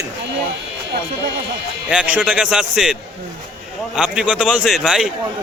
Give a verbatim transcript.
একশো টাকা চাচ্ছেন, আপনি কত বলছেন ভাই?